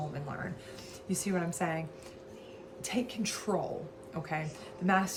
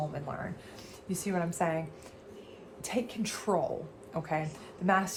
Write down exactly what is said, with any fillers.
and learn. You see what I'm saying? Take control, okay? The master